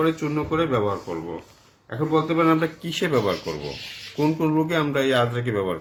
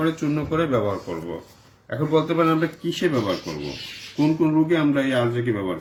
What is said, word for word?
করে চূর্ণ করে ব্যবহার করব। এখন বলতে পারেন আমরা কিসে ব্যবহার করব, কোন কোন রোগে আমরা এই আজরাকি ব্যবহার